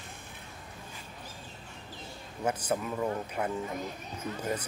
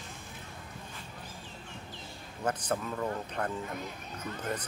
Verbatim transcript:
วัดสำโรงพลันอำเภอ